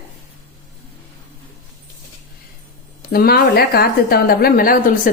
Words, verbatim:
இந்த மாவுல காரத்துக்கு தகுந்தாப்புல மிளகுத்தூள்